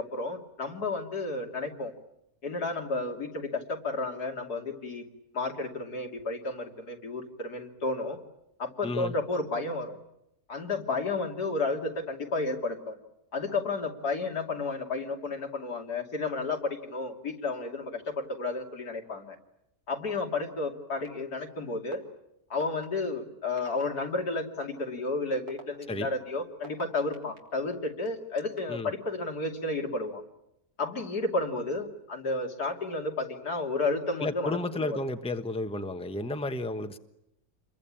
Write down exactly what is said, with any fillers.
அப்புறம் நம்ப வந்து நெனைப்போம். என்னடா நம்ப வீட்ல இப்படி கஷ்டப்படுறாங்க. நம்ப வந்து இப்படி மார்க் எடுக்கணுமே, இப்படி படிக்காம இருக்கோமே, இப்படி ஊர் சுத்தணுமேன்னு தோணும். அப்ப ம்ஹ்ம். தோன்றப்போ ஒரு பயம் வரும். அந்த பயம் வந்து ஒரு அழுத்தத்த கண்டிப்பா ஏற்படுத்தும். அதுக்கப்புறம் அந்த பையன் என்ன பண்ணுவான், இந்த பையனோ, பொண்ணோ என்ன பண்ணுவாங்க, சரி நம்ம நல்லா படிக்கணும். வீட்ல அவங்கள எதுவும் நம்ம கஷ்டப்படுத்தக் கூடாதுன்னு சொல்லி நெனைப்பாங்க. அப்படி அவன் படுக்க படி நெனைக்கும்போது, அவன் வந்து அ அவனோட நண்பர்கள சந்திக்கிறதையோ, இல்ல வீட்ல இருந்து சரி. விளையாடுறதையோ கண்டிப்பா தவிர்ப்பான். தவிர்த்துட்டு அதுக்கு ம். படிப்பதற்கான முயற்சிகள்ல ஈடுபடுவான். அப்படி ஈடுபடும்போது, அந்த ஸ்டார்ட்டிங்ல வந்து பாத்தீங்கன்னா, ஒரு அழுத்தம் இல்ல வந்து குடும்பத்தில மனசுக்குள்ள வரும். இருக்கவங்க எப்படி அதுக்கு உதவி பண்ணுவாங்க? என்ன மாரி அவங்களுக்கு